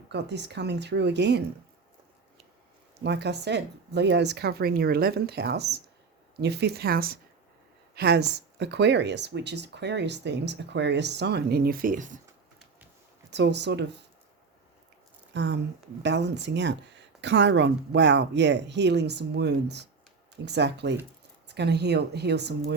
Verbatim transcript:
got this coming through again. Like I said, Leo's covering your eleventh house. Your fifth house has Aquarius, which is Aquarius themes, Aquarius sign in your fifth. It's all sort of um, balancing out. Chiron, wow, yeah, healing some wounds. Exactly. It's going to heal heal some wounds.